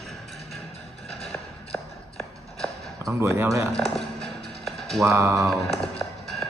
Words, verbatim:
Đang đuổi theo đấy ạ. Wow.